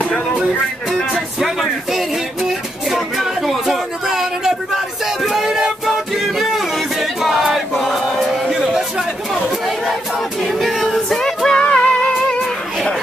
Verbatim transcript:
It hit me. Somebody turned around and everybody said, play that funky music, white boy. That's right, come on. Play that funky music.